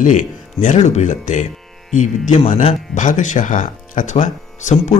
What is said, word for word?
ನೆರಳು ಬೀಳುತ್ತೆ. ಈ ವಿದ್ಯಮಾನ ಭಾಗಶಃ ಅಥವಾ ಸಂಪೂರ್ಣ